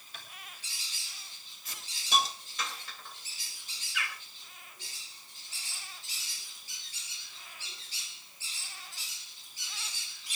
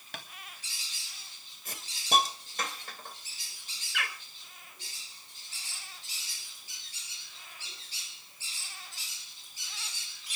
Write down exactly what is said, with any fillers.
(no speech)